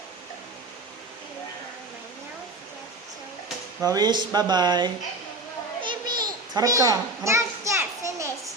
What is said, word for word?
Lois, bye-bye. Harap ka. Harap.